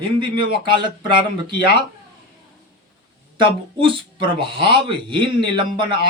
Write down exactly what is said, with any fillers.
हिंदी में वकालत प्रारंभ किया, तब उस प्रभावहीन निलंबन